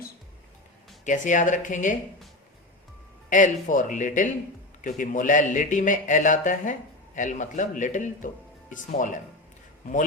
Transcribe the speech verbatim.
कैसे याद रखेंगे? L फॉर लिटिल, क्योंकि मोलैलिटी में L आता है, L मतलब लिटिल, तो स्मॉल m।